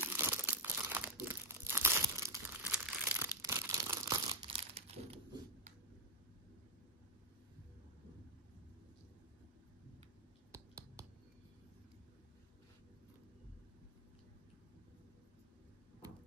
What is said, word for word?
(no speech)